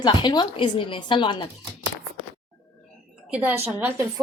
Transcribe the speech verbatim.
تطلع حلوه باذن الله. صلوا على النبي. كده شغلت الفرن.